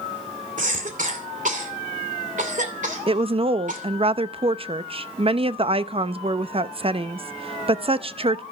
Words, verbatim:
It was an old and rather poor church. Many of the icons were without settings, but such church